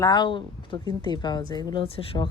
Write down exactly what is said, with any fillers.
লাউ তো কিনতেই পাওয়া যায়, এগুলো হচ্ছে শখ।